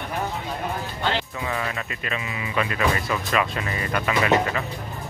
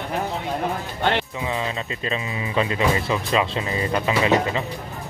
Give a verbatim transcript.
Itong uh, natitirang kon dito guys, obstruction ay tatanggalin ito, no?